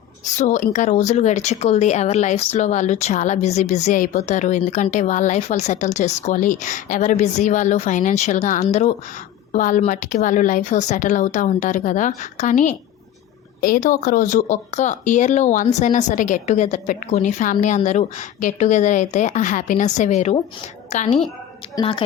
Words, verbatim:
So ఇంకా రోజులు గడిచే కొలది ఎవరి లైఫ్స్లో వాళ్ళు చాలా బిజీ బిజీ అయిపోతారు. ఎందుకంటే వాళ్ళ లైఫ్ వాళ్ళు సెటిల్ చేసుకోవాలి. ఎవరు బిజీ వాళ్ళు ఫైనాన్షియల్గా అందరూ వాళ్ళ మట్టికి వాళ్ళు లైఫ్ సెటిల్ అవుతూ ఉంటారు కదా. కానీ ఏదో ఒక రోజు ఒక్క ఇయర్లో వన్స్ అయినా సరే గెట్ టుగెదర్ పెట్టుకొని ఫ్యామిలీ అందరూ గెట్ టుగెదర్ అయితే ఆ హ్యాపీనెస్సే వేరు. కానీ నాకు